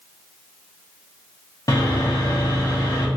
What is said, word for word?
(no speech)